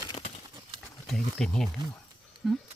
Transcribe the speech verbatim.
ใจก็เต้นแห้งทั้งหมด